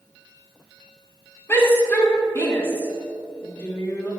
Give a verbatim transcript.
Mister Penis, do you